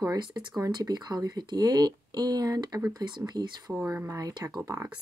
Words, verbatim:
course, it's going to be Kali fifty-eight and a replacement piece for my tackle box.